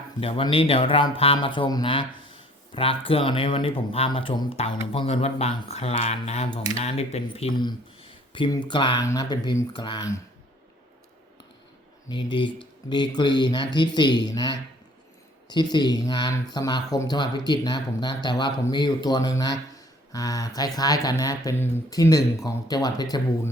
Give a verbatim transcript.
เดี๋ยววันนี้เดี๋ยวเราพามาชมนะพระเครื่องอันนี้วันนี้ผมพามาชมเต่าหลวงพ่อเงินวัดบางคลานนะครับผมนะนี่เป็นพิมพ์พิมพ์กลางนะเป็นพิมพ์กลางนี่ดีดีกรีนะที่สี่นะที่สี่งานสมาคมจังหวัดพิจิตรนะผมนะแต่ว่าผมมีอยู่ตัวหนึ่งนะอ่าคล้ายๆกันนะเป็นที่หนึ่งของจังหวัดเพชรบูรณ์